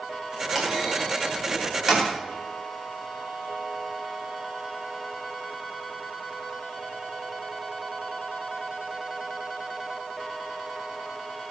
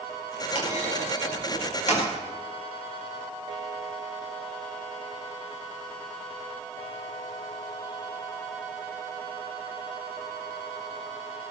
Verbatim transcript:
(no speech)